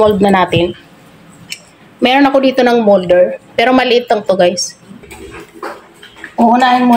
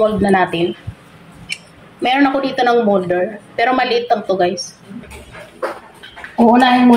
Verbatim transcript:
mold na natin. Meron ako dito ng molder, pero maliit lang to guys. Uunahin mo